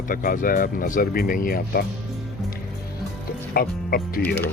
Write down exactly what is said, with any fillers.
तकाजा है, अब नज़र भी नहीं आता। तो अब अब क्लियर हो